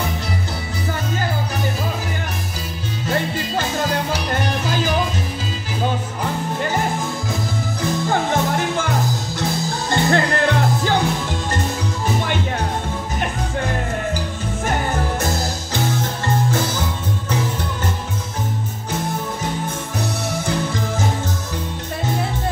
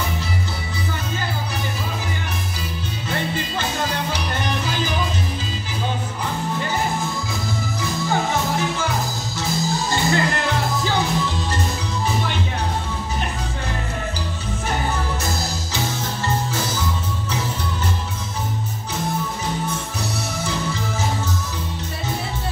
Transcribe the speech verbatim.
Santiago, California, veinticuatro de mayo, Los Ángeles, con la marimba Generación Maya S C.